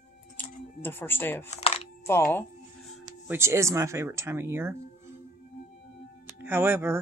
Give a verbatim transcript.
the first day of fall, which is my favorite time of year. However,